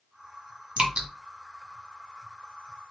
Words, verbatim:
(no speech)